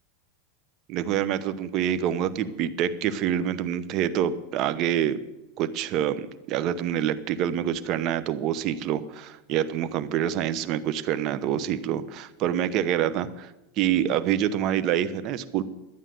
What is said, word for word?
देखो यार, मैं तो तुमको यही कहूंगा कि बीटेक के फील्ड में तुम थे तो आगे कुछ अ, अगर तुमने इलेक्ट्रिकल में कुछ करना है तो वो सीख लो, या तुमको कंप्यूटर साइंस में कुछ करना है तो वो सीख लो। पर मैं क्या कह रहा था कि अभी जो तुम्हारी लाइफ है ना स्कूल